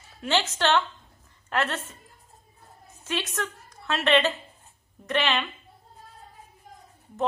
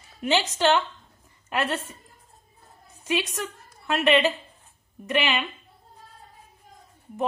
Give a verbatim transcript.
Next, uh, as six hundred gram